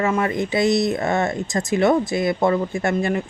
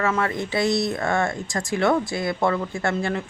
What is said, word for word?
আমার এটাই ইচ্ছা ছিল যে পরবর্তীতে আমি যেন